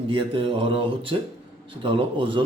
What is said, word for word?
ইন্ডিয়াতে অহরহ হচ্ছে, সেটা হলো ওজন